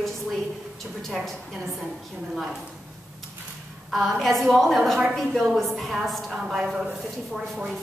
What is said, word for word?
courageously to protect innocent human life. Um, as you all know, the Heartbeat Bill was passed um, by a vote of fifty-four to forty-four.